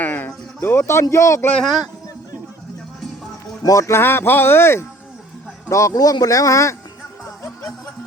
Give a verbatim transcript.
ดูต้นโยกเลยฮะหมดแล้วฮะพ่อเอ้ยดอกร่วงหมดแล้วฮะ